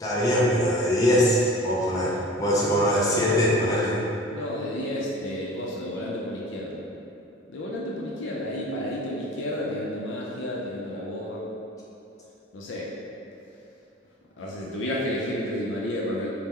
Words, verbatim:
Está bien, pero de diez o poner. Vos decís poner de siete, ponele. No, de diez de coso, de volante por izquierda. De volante por izquierda, ahí paradito en la izquierda, tirando magia, tirando la boba. No sé. O sea, si tuvieras que elegir entre Di María y Ronaldo.